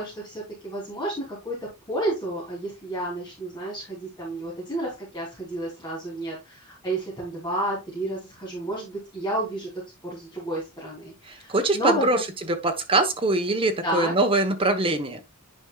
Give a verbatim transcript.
что все-таки возможно какую-то пользу, если я начну, знаешь, ходить там не вот один раз, как я сходила, сразу нет, а если там два-три раза схожу, может быть, и я увижу этот спорт с другой стороны. Хочешь, Но подброшу вот... тебе подсказку или такое Так. новое направление?